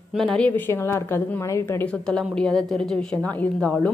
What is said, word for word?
இந்த மாதிரி நிறைய விஷயங்கள்லாம் இருக்குது. அதுக்கு மனைவி பின்னாடி சுற்றலாம் முடியாத தெரிஞ்ச விஷயம் தான். இருந்தாலும்